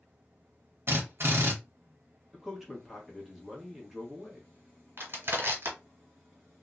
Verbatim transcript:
The coachman pocketed his money and drove away.